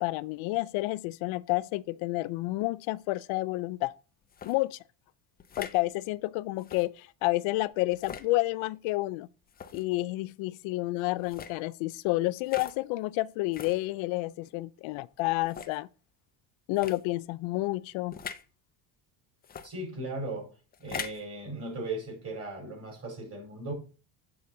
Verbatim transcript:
Para mí hacer ejercicio en la casa hay que tener mucha fuerza de voluntad, mucha, porque a veces siento que como que a veces la pereza puede más que uno y es difícil uno arrancar así solo. Si lo haces con mucha fluidez, el ejercicio en, en la casa, no lo piensas mucho. Sí, claro. Eh, no te voy a decir que era lo más fácil del mundo,